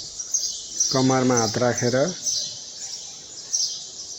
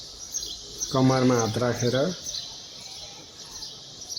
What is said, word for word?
कम्मरमा हात राखेर